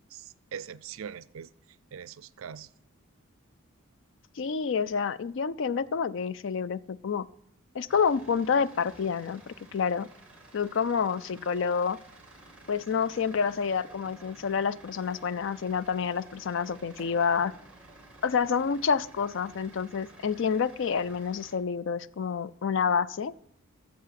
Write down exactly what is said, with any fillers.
excepciones, pues, en esos casos. Sí, o sea, yo entiendo como que el cerebro fue como, es como un punto de partida, ¿no? Porque claro, tú como psicólogo, pues no siempre vas a ayudar, como dicen, solo a las personas buenas, sino también a las personas ofensivas. O sea, son muchas cosas, entonces entiendo que al menos ese libro es como una base,